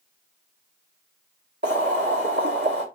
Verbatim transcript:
(no speech)